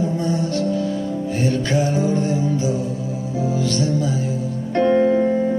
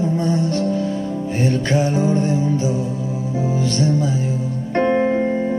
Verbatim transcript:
El calor de un dos de mayo.